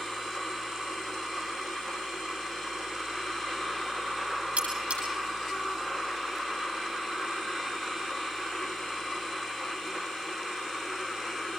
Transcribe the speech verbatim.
(no speech)